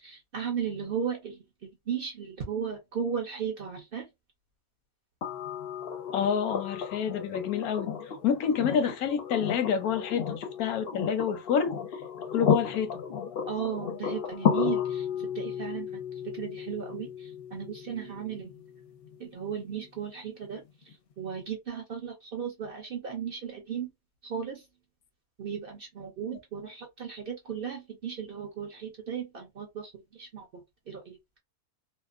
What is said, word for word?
أعمل اللي هو ال النيش اللي هو جوّه الحيطة عارفاه؟ آه، عارفاه ده بيبقى جميل أوي، وممكن كمان تدخّلي التلاجة جوّه الحيطة، شُفتها أوي التلاجة والفرن يدخلوا جوّه الحيطة. آه، ده هيبقى جميل، تصدقي فعلًا أنا الفكرة دي حلوة أوي، أنا بُصّي أنا هاعمل ال اللي هو النيش جوّه الحيطة ده، وأجيب بقى أطلّع خلاص بقى أشيل بقى النيش القديم خالص، ويبقى مش موجود، وأروح حاطة الحاجات كلّها في النيش اللي هو جوّه الحيطة ده، يبقى المطبخ والنيش مع بعض، إيه رأيِك؟